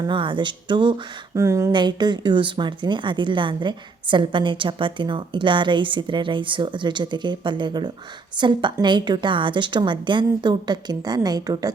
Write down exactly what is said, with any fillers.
ನಾನು ಆದಷ್ಟು night use ಮಾಡ್ತೀನಿ. ಅದಿಲ್ಲ ಅಂದರೆ ಸ್ವಲ್ಪನೇ ಚಪಾತಿನೋ ಇಲ್ಲ ರೈಸ್ ಇದ್ದರೆ ರೈಸು, ಅದ್ರ ಜೊತೆಗೆ ಪಲ್ಯಗಳು ಸ್ವಲ್ಪ. ನೈಟ್ ಊಟ ಆದಷ್ಟು ಮಧ್ಯಾಹ್ನದ ಊಟಕ್ಕಿಂತ ನೈಟ್ ಊಟ